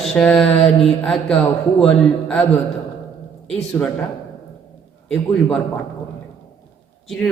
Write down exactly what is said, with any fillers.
শানিআকা হুয়াল আবতার, এই সূরাটা একুশ বার পাঠ করবে।